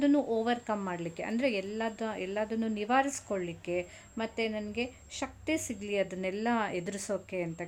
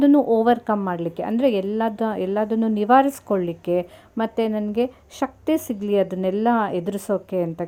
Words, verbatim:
ಅದನ್ನು ಓವರ್ಕಮ್ ಮಾಡಲಿಕ್ಕೆ, ಅಂದರೆ ಎಲ್ಲದ ಎಲ್ಲದನ್ನು ನಿವಾರಿಸ್ಕೊಳ್ಳಿಕ್ಕೆ ಮತ್ತು ನನಗೆ ಶಕ್ತಿ ಸಿಗಲಿ ಅದನ್ನೆಲ್ಲ ಎದುರಿಸೋಕ್ಕೆ ಅಂತ